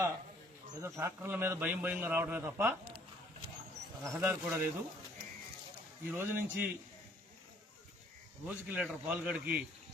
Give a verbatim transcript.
ఏదో ట్రాక్టర్ల మీద భయం భయంగా రావడమే తప్ప రహదారి కూడా లేదు. ఈ రోజు నుంచి రోజుకి లీటర్ పాలు గడికి